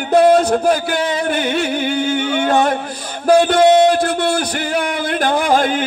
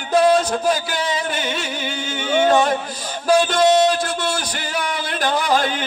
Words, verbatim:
Das फकीरी Manoj मूसिया विढ़ाई।